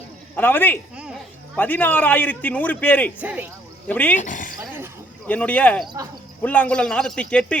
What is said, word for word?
அதாவது பதினாறாயிரத்தி நூறு பேரு எப்படி என்னுடைய புல்லாங்குழல் நாதத்தை கேட்டு